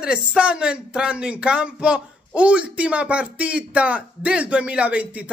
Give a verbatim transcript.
stanno entrando in campo, ultima partita del duemilaventitré.